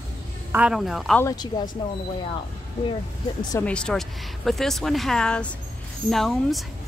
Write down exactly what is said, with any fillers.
I don't know. I'll let you guys know on the way out. We're hitting so many stores. But this one has gnomes